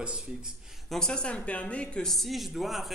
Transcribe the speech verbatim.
fixe. Donc ça, ça me permet que si je dois